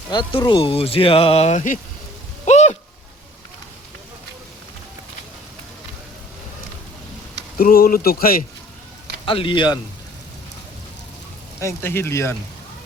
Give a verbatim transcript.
Ah, terus ya. Oh. Terus lutuk hai. Alian. Eng tahilian.